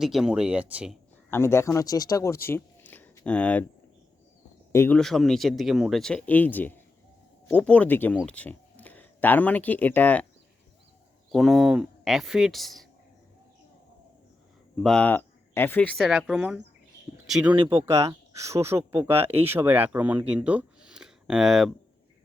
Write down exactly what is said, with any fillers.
দিকে মরে যাচ্ছে। আমি দেখানোর চেষ্টা করছি, এইগুলো সব নিচের দিকে মরেছে, এই যে ওপর দিকে মরছে। তার মানে কি এটা কোনো অ্যাফিডস বা অ্যাফিডসের আক্রমণ, চিরুনি পোকা, শোষক পোকা, এইসবের আক্রমণ কিন্তু